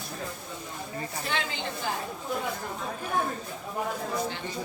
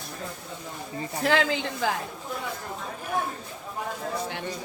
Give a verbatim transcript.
Milton Guy.